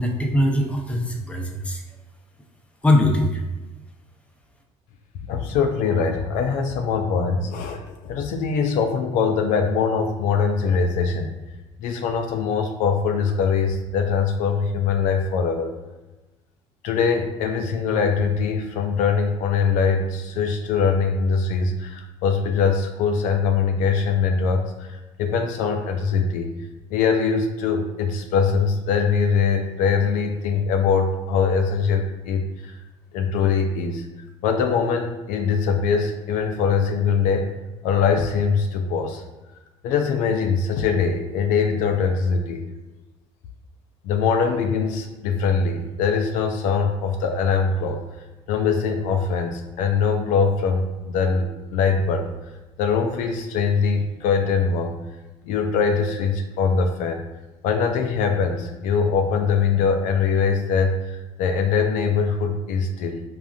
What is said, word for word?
that technology often surprises. What do you think? Absolutely right. I have some more points. Electricity is often called the backbone of modern civilization. It is one of the most powerful discoveries that transformed human life forever. Today, every single activity from turning on a light switch to running industries, hospitals, schools, and communication networks depends on electricity. We are used to its presence that we ra- rarely think about how essential it, it truly is. But the moment it disappears, even for a single day, our life seems to pause. Let us imagine such a day, a day without electricity. The morning begins differently. There is no sound of the alarm clock, no buzzing of fans, and no glow from the light bulb. The room feels strangely quiet and warm. You try to switch on the fan, but nothing happens. You open the window and realize that the entire neighborhood is still.